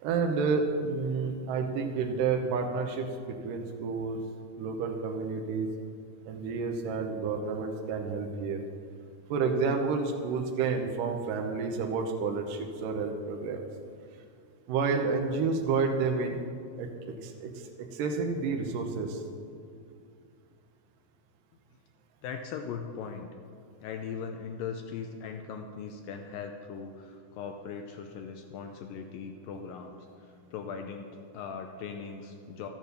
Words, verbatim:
And uh, mm, I think inter partnerships between schools, local communities, N G Os, and governments can help here. For example, schools can inform families about scholarships or health programs, while N G Os guide them in ex- ex- accessing the resources. That's a good point. And even industries and companies can help through corporate social responsibility programs, providing uh, trainings, job